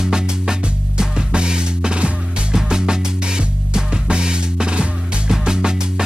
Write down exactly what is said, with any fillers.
(no speech)